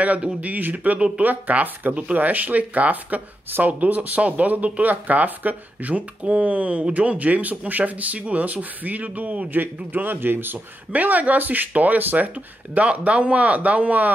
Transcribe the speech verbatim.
era dirigido pela doutora Kafka, a doutora Ashley Kafka, saudosa, saudosa doutora Kafka, junto com o John Jameson como chefe de segurança, o filho do, do Jonah Jameson. Bem legal essa história, certo? Dá, dá uma... Dá uma